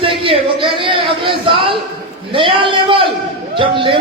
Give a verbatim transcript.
देखिए वो कह रहे हैं अगले साल नया लेवल, जब लेवल